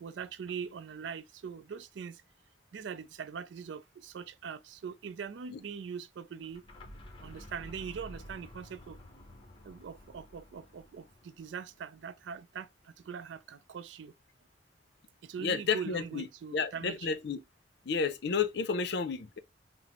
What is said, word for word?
was actually unalive. So those things, these are the disadvantages of such apps. So if they are not being used properly, understand, and then you don't understand the concept of of of of, of, of, of the disaster that ha- that particular app can cause you, it will Yeah, really go a long way definitely. to Yeah, damage. definitely. Yes, you know, information will